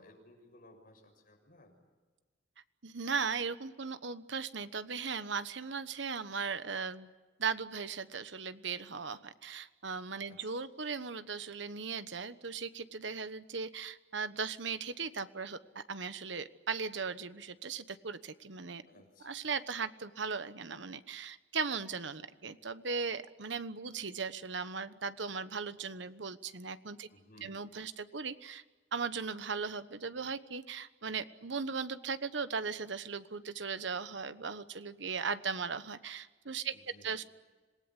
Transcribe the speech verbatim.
এরকম কি কোনো অভ্যাস আছে আপনার? না, এরকম কোনো অভ্যাস নাই। তবে হ্যাঁ, মাঝে, মাঝে আমার আ দাদু ভাইয়ের সাথে আসলে বের হওয়া হয়। আ মানে আচ্ছা। জোর করে মূলত আসলে নিয়ে যায়। তো সেক্ষেত্রে দেখা যায় যে আ দশ মিনিট হেঁটেই তারপরে হ আ আমি আসলে পালিয়ে যাওয়ার যে বিষয়টা সেটা করে থাকি। মানে আচ্ছা। আসলে এত হাঁটতে ভালো লাগে না। মানে কেমন যেন লাগে। তবে মানে আমি বুঝি যে আসলে আমার দাদু আমার ভালোর জন্যই বলছেন। এখন থেকে যদি হুম। আমি অভ্যাসটা করি আমার জন্য ভালো হবে। তবে হয় কি মানে বন্ধু-বান্ধব থাকে তো তাদের সাথে আসলে ঘুরতে চলে যাওয়া হয় বা হচ্ছে হলো গিয়ে আড্ডা মারা হয়। তো জি। সেক্ষেত্রে আস